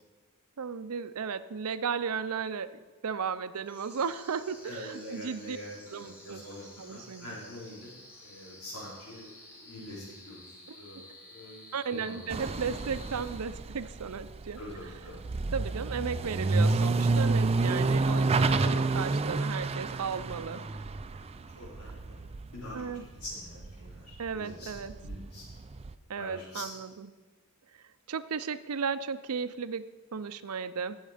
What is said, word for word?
Tamam, biz evet, legal yönlerle devam edelim o zaman. Eee, Ciddi bir legal, durum eee, söz konusu platformlardan olursa yine. aynen o yine, eee, sanatçıyı destekliyoruz. Iıı, ııı Aynen, de hep destek tam destek sanatçıya. Tabii, tabii, tabii. Tabii canım, emek veriliyor sonuçta. Net yani o yüzden karşılığını herkes almalı. Çok önemli. Bir daha çok Evet. gitsin yani filmler. Evet, Yayılsın, evet. yayılsın, Evet, paylaşılsın. anladım. Çok teşekkürler, çok keyifli bir konuşmaydı.